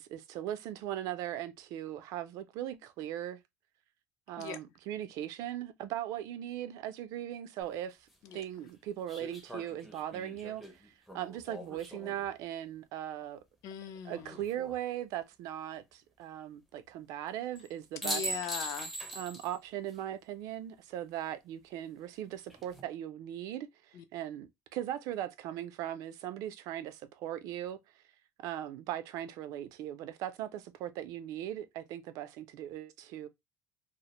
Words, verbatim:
is to listen to one another and to have, like, really clear, Yeah. um, communication about what you need as you're grieving. So if Yeah. thing people relating Six to you is cartridges being bothering you, ejected from a um, just, like, revolver voicing cylinder. that in a a Mm. clear twenty-four. way that's not, um, like, combative is the best, Yeah. um, option in my opinion, so that you can receive the support that you need, Y and 'cause that's where that's coming from, is somebody's trying to support you, um, by trying to relate to you, but if that's not the support that you need, I think the best thing to do is to